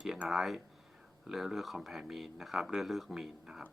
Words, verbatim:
ที เอ็น อาร์ ไอ เลือกเลือก compare mean นะครับเลือกเลือก mean นะครับ